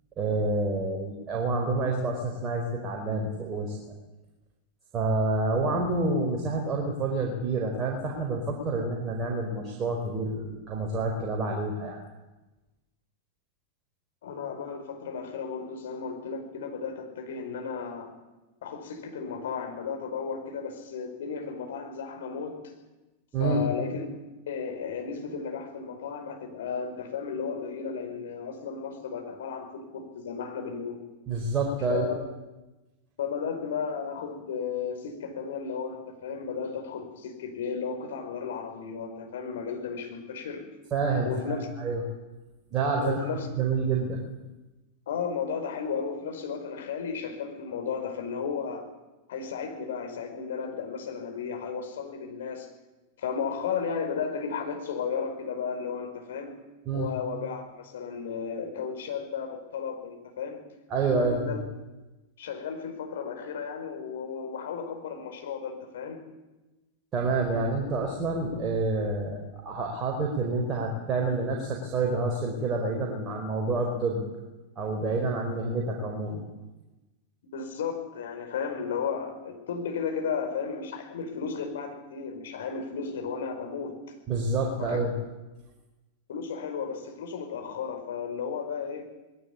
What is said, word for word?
آه، هو عندهم عزبة أصلا اسمها عزبة علام فوق وسط. فهو عنده مساحة أرض فاضية كبيرة، فاهم؟ فإحنا بنفكر إن إحنا نعمل مشروع كبير كمزرعة كلاب عليها يعني. انا بقى الفتره الاخيره برضو زي ما قلت لك كده بدات اتجه ان انا اخد سكه المطاعم. بدات ادور كده بس الدنيا في المطاعم زحمه موت. امم. فلقيت ان آه، نسبه النجاح في المطاعم هتبقى انت فاهم اللي هو قليله، لان اصلا مصر بقت عباره عن فود كورت زي ما احنا بنقول. بالظبط أيوة. فبدات بقى اخد آه، سكه تانية اللي هو انت فاهم، بدات ادخل في سكه ايه اللي هو قطع غيار العربيات. انت فاهم المجال ده مش منتشر. فاهم وفي فاهم نفس أيوه. ده على فكرة وفي نفس جميل جدا. اه الموضوع ده حلو قوي. وفي نفس الوقت انا خالي شغال في الموضوع ده، فاللي هو هيساعدني بقى، هيساعدني ان انا ابدا مثلا ابيع، هيوصلني بالناس. فمؤخرا يعني بدات اجيب حاجات صغيره كده بقى اللي هو انت فاهم، و- امم. وابيعها مثلا آه، كاوتشات بقى بالطلب انت فاهم. أيوه أيوه. ده اللي شغال فيه الفتره الاخيره يعني، و- وبحاول اكبر المشروع ده انت فاهم. تمام، يعني انت اصلا آه، ح- حاطط ان انت هتعمل لنفسك سايد هاسل كده بعيدا عن موضوع الطب، او بعيدا عن مهنتك عموما. بالظبط يعني فاهم اللي هو الطب كده كده فاهم مش هيعمل فلوس غير بعد كتير، مش هيعمل فلوس غير وانا بموت. بالظبط ايوه. فلوسه حلوه بس فلوسه متاخره، فاللي هو بقى ايه